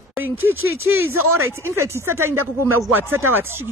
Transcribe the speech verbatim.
Chi chi chi is all right. In fact, it's a time that we go what?